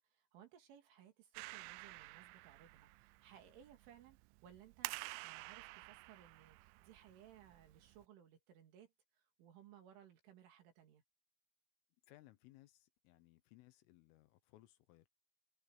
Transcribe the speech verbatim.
هو أنت شايف حياة السوشيال ميديا اللي الناس بتعرضها حقيقية فعلًا، والّا أنت يعني عارف تفسّر إن دي حياة للشغل وللترندات وهُم ورا الكاميرا حاجة تانية؟ فعلًا في ناس يعني في ناس الأطفال الصغيّرين